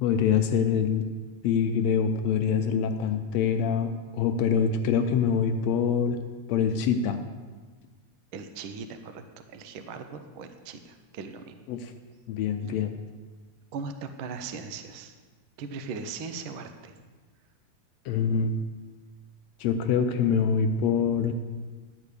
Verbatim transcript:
Podría ser el tigre o podría ser la pantera, o pero creo que me voy por, por el chita. El chiita, correcto. El gepardo o el chita, que es lo mismo. Uf, bien, bien. ¿Cómo estás para las ciencias? ¿Qué prefieres, ciencia o arte? Mm, yo creo que me voy por,